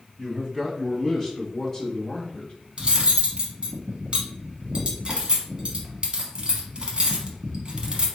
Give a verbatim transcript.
You have got your list of what's in the market.